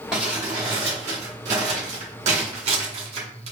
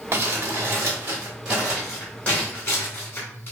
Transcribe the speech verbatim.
(no speech)